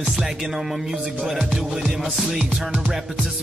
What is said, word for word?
Slacking on my music, but I do it in my sleep. Turn the rapper to some